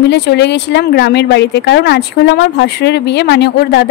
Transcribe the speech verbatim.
মিলে চলে গেছিলাম গ্রামের বাড়িতে, কারণ আজকে হলো আমার ভাসুরের বিয়ে, মানে ওর দাদা